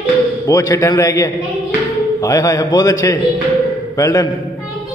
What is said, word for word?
बहुत अच्छे टेन रह गए। हाय हाय बहुत अच्छे, वेल डन।